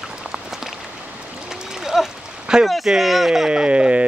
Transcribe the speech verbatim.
はい、オッケー。